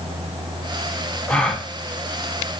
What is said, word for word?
(no speech)